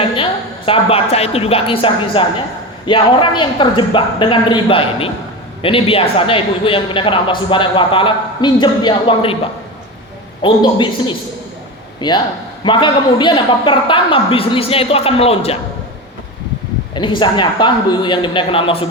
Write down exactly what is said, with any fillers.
saya baca itu juga kisah-kisahnya, ya orang yang terjebak dengan riba ini, ini biasanya ibu-ibu yang dimuliakan Allah Subhanahu wa taala minjem dia uang riba untuk bisnis. Ya, maka kemudian apa? Pertama bisnisnya itu akan melonjak. Ini kisah nyata ibu-ibu yang dimuliakan Allah Subhanahu